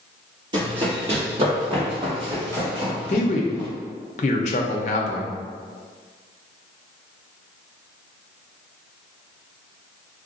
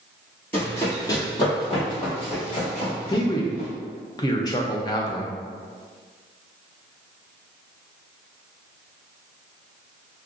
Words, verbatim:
Pee-wee, Peter chuckled happily.